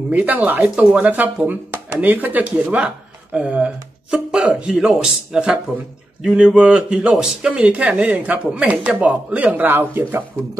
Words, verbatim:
มีตั้งหลายตัวนะครับผมอันนี้เขาจะเขียนว่าเอ่อซุปเปอร์ฮีโร่นะครับผมยูนิเวอร์ฮีโร่ก็มีแค่นี้เองครับผมไม่เห็นจะบอกเรื่องราวเกี่ยวกับหุ่น